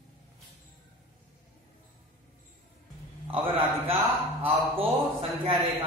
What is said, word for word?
अगर राधिका आपको संख्या रेखा